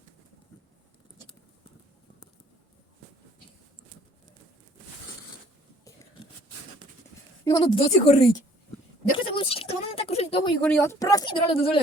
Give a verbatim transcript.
І воно досі горить. Якщо це було скільки, то воно не так уже довго і горіло. Просто ідеально дозволяє.